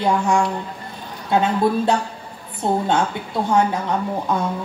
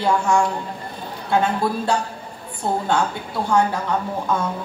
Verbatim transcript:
Yahang kanang bundak so naapektuhan ang amo ang